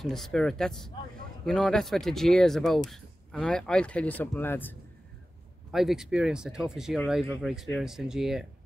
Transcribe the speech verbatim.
in the spirit. That's, you know, that's what the G A is about. And I, I'll tell you something, lads. I've experienced the toughest year I've ever experienced in G A.